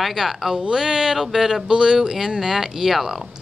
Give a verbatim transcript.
I got a little bit of blue in that yellow.